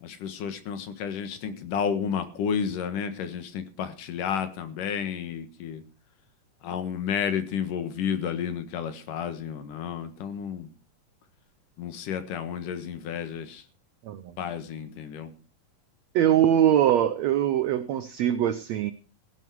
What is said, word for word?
As pessoas pensam que a gente tem que dar alguma coisa, né? Que a gente tem que partilhar também, que há um mérito envolvido ali no que elas fazem ou não. Então, não, não sei até onde as invejas uhum. fazem, entendeu? Eu, eu, eu consigo, assim,